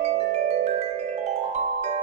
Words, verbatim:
(no speech)